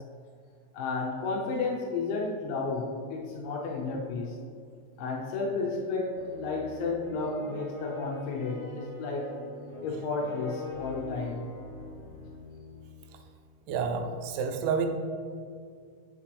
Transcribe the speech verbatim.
And confidence isn't loud, it's not an inner peace. And self respect, like self love, makes the confident. It's like effortless all the time. Yeah, self loving